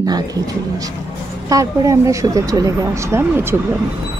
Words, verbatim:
না খেয়ে চলে এসে তারপরে আমরা সোজা চলে আসলাম মেচুগ্রামে।